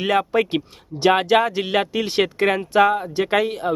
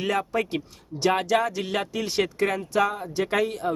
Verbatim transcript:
जिल्ह्यापैकी ज्या ज्या जिल्ह्यातील शेतकऱ्यांचा जे काही